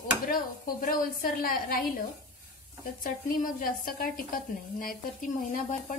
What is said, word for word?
खोबरं खोबरं ओलसर राहिलं तर चटणी मग जास्त काळ टिकत नाही, नाहीतर ती महिनाभर पण